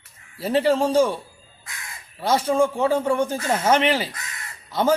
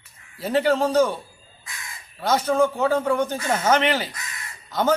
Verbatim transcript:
ఎన్నికల ముందు రాష్ట్రంలో కూటమి ప్రభుత్వం ఇచ్చిన హామీల్ని అమలు